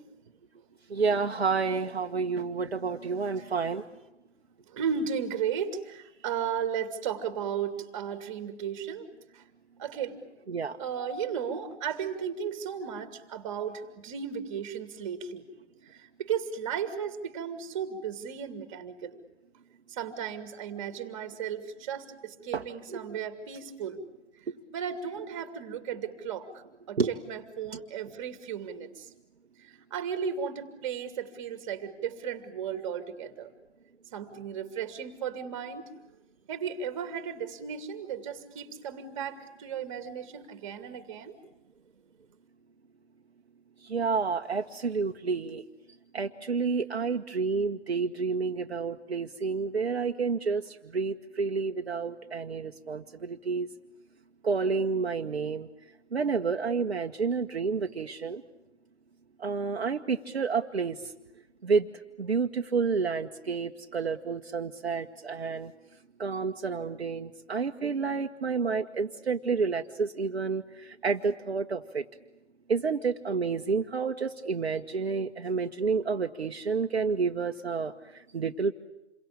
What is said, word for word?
Yeah, hi, how are you? What about you? I'm fine. Doing great. Uh, let's talk about uh, dream vacation. Okay. Yeah. Uh, you know, I've been thinking so much about dream vacations lately because life has become so busy and mechanical. Sometimes I imagine myself just escaping somewhere peaceful where I don't have to look at the clock or check my phone every few minutes. I really want a place that feels like a different world altogether, something refreshing for the mind. Have you ever had a destination that just keeps coming back to your imagination again and again? Yeah, absolutely. Actually, I dream daydreaming about placing where I can just breathe freely without any responsibilities, calling my name. Whenever I imagine a dream vacation, Uh, I picture a place with beautiful landscapes, colorful sunsets, and calm surroundings. I feel like my mind instantly relaxes even at the thought of it. Isn't it amazing how just imagining imagining a vacation can give us a little